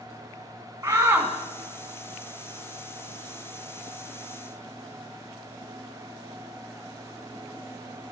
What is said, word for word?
(no speech)